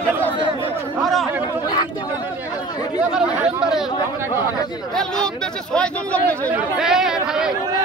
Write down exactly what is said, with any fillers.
লোক বেশি ছয়জন লোক বেশি